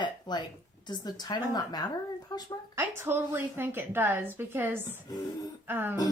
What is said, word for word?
Like, does the title uh, not matter in Poshmark? I totally think it does because, um,